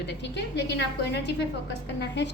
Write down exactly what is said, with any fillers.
ठीक है, लेकिन आपको एनर्जी पे फोकस करना है।